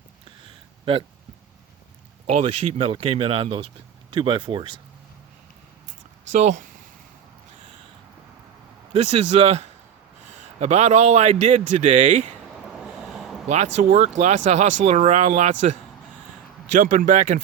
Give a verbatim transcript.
that all the sheet metal came in on those two by fours. So this is uh, about all I did today. Lots of work, lots of hustling around, lots of jumping back and